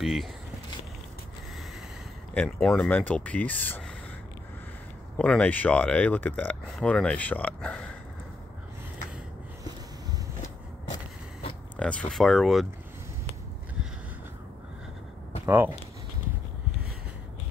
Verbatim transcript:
be an ornamental piece. What a nice shot, eh? Look at that. What a nice shot. As for firewood, oh,